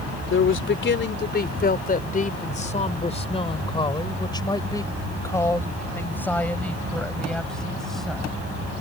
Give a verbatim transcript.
There was beginning to be felt that deep and somber melancholy which might be called anxiety for the absence of sun.